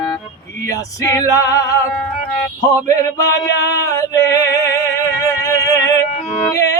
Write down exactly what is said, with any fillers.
গিয়াছিলাম হবের বাজারে